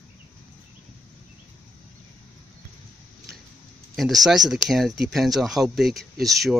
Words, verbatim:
And the size of the can depends on how big is your